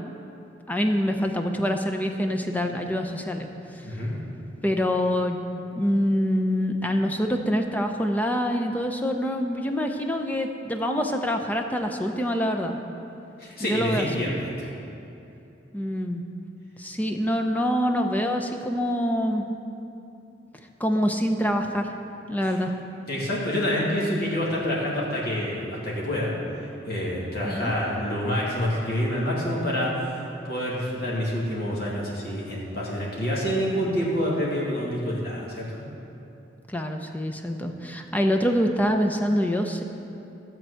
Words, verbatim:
A mí me falta mucho para ser virgen y necesitar ayudas sociales. Uh-huh. Pero mmm, a nosotros tener trabajo online y todo eso, no, yo me imagino que vamos a trabajar hasta las últimas, la verdad. Sí, yo lo veo así. Mm, sí, no, no nos veo así como, como sin trabajar, la verdad. Exacto, yo también pienso que yo voy a estar trabajando hasta que, hasta que pueda. Eh, trabajar lo máximo, escribirme al máximo para poder disfrutar mis últimos años así en paz y tranquilidad sin ningún tipo de premio económico de nada, ¿cierto? Claro, sí, exacto. Ah, y lo otro que estaba pensando yo,